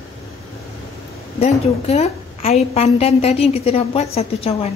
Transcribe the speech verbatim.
Dan juga air pandan tadi yang kita dah buat satu cawan.